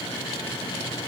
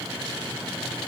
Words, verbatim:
(no speech)